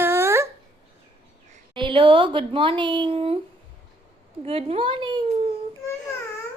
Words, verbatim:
hello good morning good morning